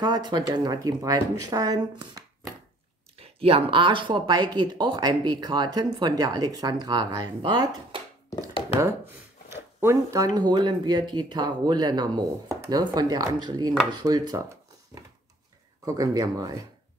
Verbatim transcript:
Da hat zwar der Nadine Breitenstein, die am Arsch vorbeigeht, auch ein B-Karten von der Alexandra Reinbart. Ne? Und dann holen wir die Tarot Lenormand, ne, von der Angelina Schulze. Gucken wir mal.